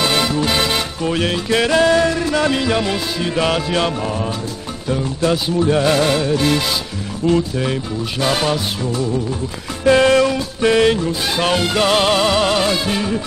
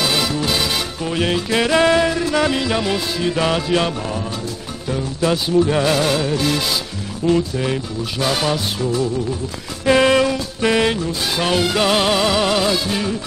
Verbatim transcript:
Foi em querer na minha mocidade amar tantas mulheres. O tempo já passou, eu tenho saudade